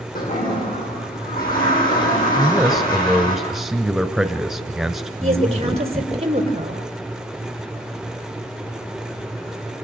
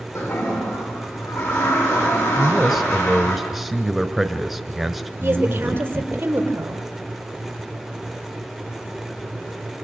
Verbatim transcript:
From this arose a singular prejudice against New England people.